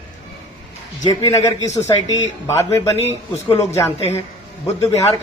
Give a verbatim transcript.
JP नगर की society बाद में बनी, उसको लोग जानते हैं। बुद्ध विहार